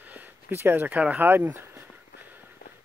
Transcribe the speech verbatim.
These guys are kind of hiding